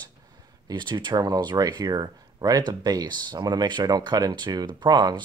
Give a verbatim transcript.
these two terminals right here, right at the base. I'm going to make sure I don't cut into the prongs